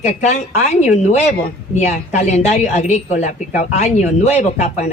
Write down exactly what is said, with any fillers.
Que acá año nuevo, ya calendario agrícola, año nuevo, capan.